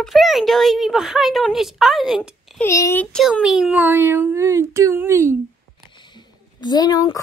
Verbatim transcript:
preparing to leave me behind on this island. To me, Mario. To me. Then Uncle